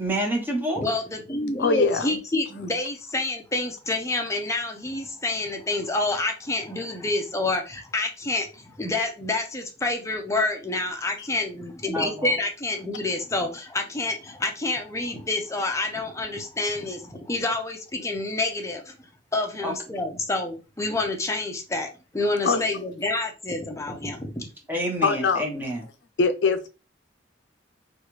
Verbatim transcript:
manageable. Well, the thing oh, is, yeah. he keep they saying things to him, and now he's saying the things. Oh, I can't do this, or I can't. That that's his favorite word now. I can't. He uh-huh. said I can't do this, so I can't. I can't read this, or I don't understand this. He's always speaking negative of himself. Okay. So we want to change that. We want to oh, say no. what God says about him. Amen. Oh, no. Amen. If, if